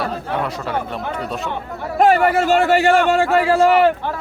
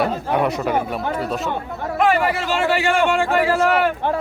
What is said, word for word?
আঠারোশো টাকা নিলাম দর্শক।